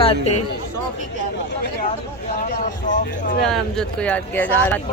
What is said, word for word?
आते रामजोत को याद किया जा रहा